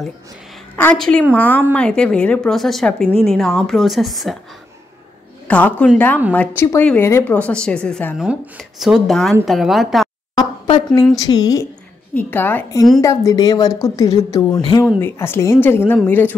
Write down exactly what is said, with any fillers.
Actually మా అమ్మ అయితే వేరే ప్రాసెస్ చెప్పింది, నేను ఆ ప్రాసెస్ కాకుండా మర్చిపోయి వేరే ప్రాసెస్ చేసేసాను. సో దాని తర్వాత అప్పటి నుంచి ఇక ఎండ్ ఆఫ్ ది డే వరకు తిరుగుతూనే ఉంది. అసలు ఏం జరిగిందో మీరే చూ